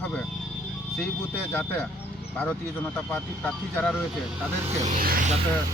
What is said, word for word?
হবে সেই বুথে যাতে ভারতীয় জনতা পার্টি প্রার্থী যারা রয়েছে তাদেরকে যাতে